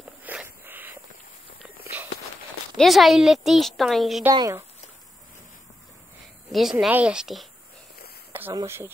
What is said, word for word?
This how you let these things down. This nasty. Cause I'm gonna show you.